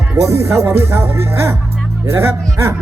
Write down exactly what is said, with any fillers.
หัวพี่เขาหัวพี่เขาอ่ะเดี๋ยวนะครับอ่ะ